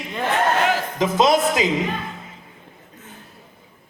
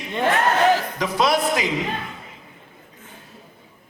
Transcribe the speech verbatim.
Yes. The first thing,